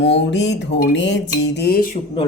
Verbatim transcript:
মৌরি, ধনে, জিরে, শুকনো